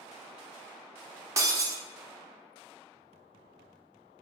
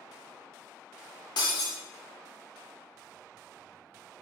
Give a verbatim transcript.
(no speech)